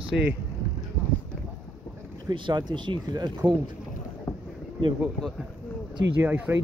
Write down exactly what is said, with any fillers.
See which side to see because it is cold. Yeah, we've got like, T G I Friday.